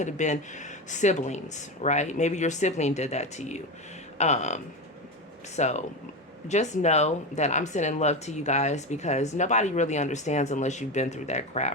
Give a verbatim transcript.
could have been siblings, right? Maybe your sibling did that to you. Um, so just know that I'm sending love to you guys, because nobody really understands unless you've been through that crap.